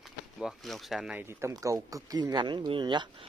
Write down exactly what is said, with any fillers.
Vâng, dòng sàn này thì tâm cầu cực kỳ ngắn nhá.